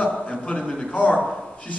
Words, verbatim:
and put him in the car. She said,